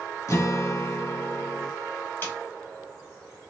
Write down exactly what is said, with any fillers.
(no speech)